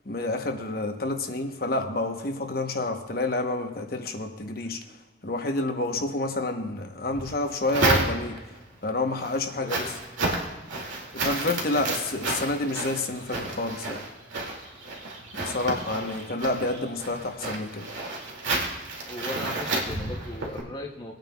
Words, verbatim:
من اخر ثلاث سنين، فلا بقوا في فقدان شغف، تلاقي اللعيبه ما بتقتلش ما بتجريش. الوحيد اللي بشوفه مثلا عنده شغف شويه هو الجميل، يعني هو ما حققش حاجه لسه. فالفيرت لا الس- السنه دي مش زي السنه اللي فاتت خالص يعني، بصراحه يعني كان لا بيقدم مستويات احسن من كده. وانا اعتقد ان برضه الرايت نقطة